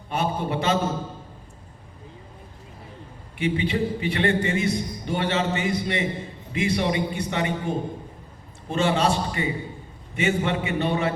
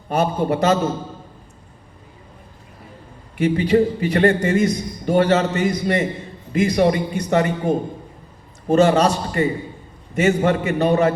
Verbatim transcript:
आपको बता दूं कि पिछले पिछले तेईस दो हज़ार तेईस में बीस और इक्कीस तारीख को पूरा राष्ट्र के देश भर के नौ राज्य